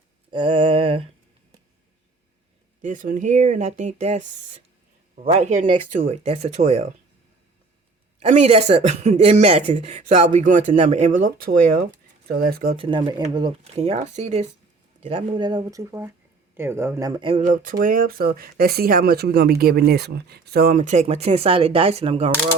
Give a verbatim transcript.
uh, this one here, and I think that's right here next to it. That's a twelve. I mean, that's a, it matches. So I'll be going to number envelope twelve. So let's go to number envelope. Can y'all see this? Did I move that over too far? There we go. Number envelope twelve. So let's see how much we're going to be giving this one. So I'm going to take my ten-sided dice and I'm going to roll.